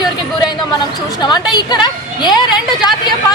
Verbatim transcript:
గురైందో మనం చూసినాం. అంటే ఇక్కడ ఏ రెండు జాతీయ